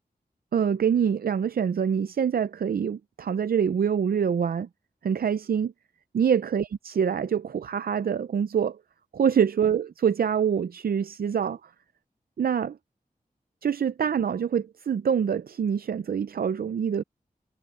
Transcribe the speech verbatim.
呃，给你两个选择，你现在可以躺在这里无忧无虑地玩，很开心。你也可以起来就苦哈哈地工作，或者说做家务、去洗澡。那就是大脑就会自动地替你选择一条容易的